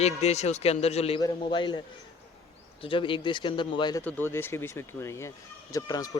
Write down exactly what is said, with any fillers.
एक देश है उसके अंदर जो लेबर है मोबाइल है, तो जब एक देश के अंदर मोबाइल है तो दो देश के बीच में क्यों नहीं है? जब ट्रांसपोर्ट